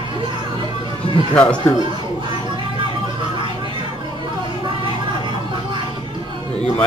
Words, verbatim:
Got to. You might